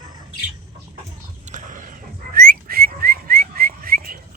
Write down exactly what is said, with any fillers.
(no speech)